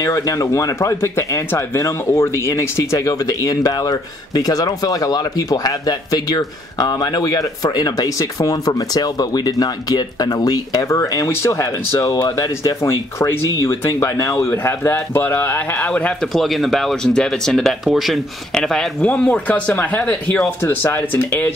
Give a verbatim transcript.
narrow it down to one, I'd probably pick the Anti-Venom or the N X T TakeOver, the Finn Balor, because I don't feel like a lot of people have that figure. Um, I know we got it for in a basic form from Mattel, but we did not get an Elite ever, and we still haven't, so uh, that is definitely crazy. You would think by now we would have that, but uh, I, I would have to plug in the Balors and Devitt's into that portion. And if I had one more custom, I have it here off to the side. It's an Edge